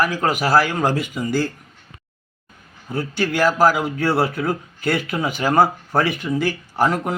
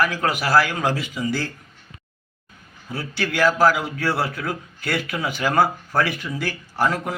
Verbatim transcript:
స్థానికుల సహాయం లభిస్తుంది. వృత్తి వ్యాపార ఉద్యోగస్తులు చేస్తున్న శ్రమ ఫలిస్తుంది. అనుకున్న